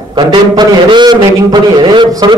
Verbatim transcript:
content पनि हेरे, making पनि हेरे, सबै